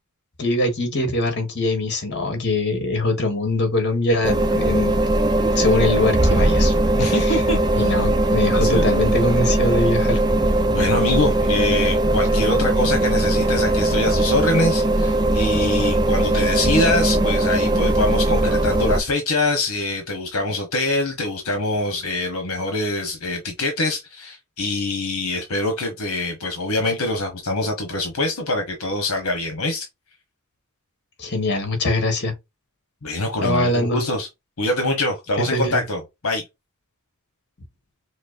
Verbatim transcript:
Que vive aquí, que es de Barranquilla, y me dice, no, que es otro mundo Colombia en- según el lugar que vayas. Y no, me dejó Así es. totalmente convencido de viajar. Bueno, amigo, eh, cualquier otra cosa que necesites, aquí estoy a tus órdenes. Y cuando te decidas, pues ahí pues, vamos concretando las fechas, eh, te buscamos hotel, te buscamos eh, los mejores eh, tiquetes y espero que te, pues obviamente los ajustamos a tu presupuesto para que todo salga bien, ¿no es? Genial, muchas gracias. Bueno, Estamos coronel, con hablando. gustos. Cuídate mucho, Que estamos en estés bien. contacto. Bye.